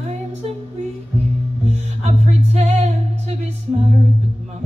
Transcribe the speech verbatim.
Sometimes I'm weak, I pretend to be smart, but my